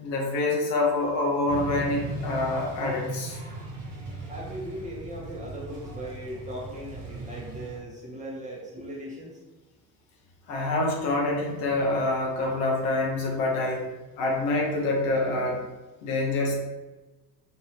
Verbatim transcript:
in the faces of overwhelming uh, adults. Have you read any of the other books by Tolkien, like the similar civilizations? I have started it a uh, couple of times, but I admit that uh, uh, dangers